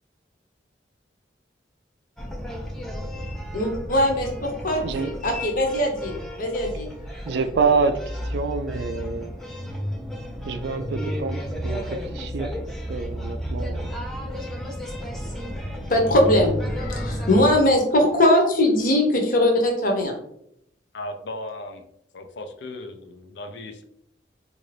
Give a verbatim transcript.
Mm, ouais, mais pourquoi tu... J'ai Ok, vas-y, Adil. Vas-y, Adil. j'ai pas de questions, mais je veux un peu de temps pour réfléchir parce que maintenant. Ah, deixa você expressar. Pas de problème. Mohamed, pourquoi tu dis que tu regrettes rien? Ah, bah, parce que la vie,